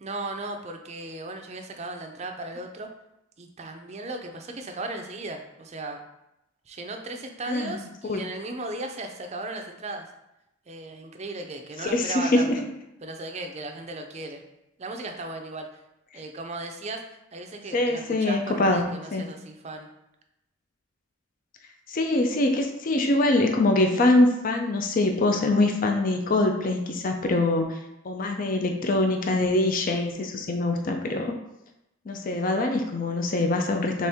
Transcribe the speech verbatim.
No, no, porque bueno, yo había sacado la entrada para el otro y también lo que pasó es que se acabaron enseguida. O sea, llenó tres estadios Mm, y en full. el mismo día se, se acabaron las entradas. Eh, increíble que, que no lo Sí, esperaba tanto, sí. pero se ve que, que la gente lo quiere. La música está buena igual. Eh, como decías, hay veces que, que Sí, la sí, escuchás es por más de que copado, no seas sí. así fan. Sí, sí, que sí, yo igual es como que fan, fan, no sé, puedo ser muy fan de Coldplay quizás, pero, o más de electrónica, de D Js, eso sí me gusta, pero no sé, Bad Bunny es como, no sé, vas a un restaurante.